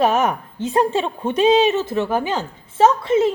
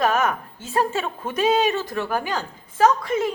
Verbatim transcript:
이 상태로 그대로 들어가면 서클링